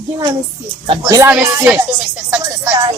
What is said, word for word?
ডিমা মিষ্টি ডিলা মিষ্টি